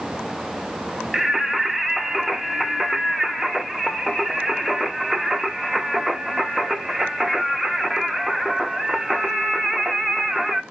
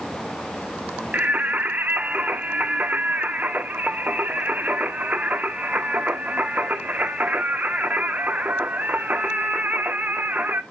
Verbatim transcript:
(no speech)